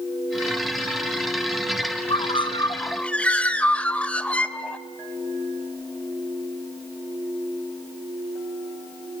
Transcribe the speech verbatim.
(no speech)